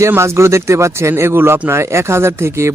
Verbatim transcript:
যে মাছগুলো দেখতে পাচ্ছেন এগুলো আপনার এক হাজার থেকে